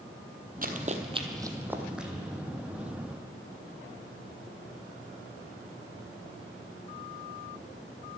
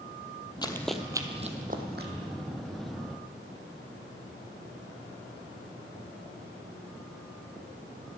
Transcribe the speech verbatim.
(no speech)